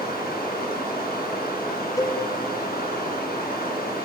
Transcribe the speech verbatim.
(no speech)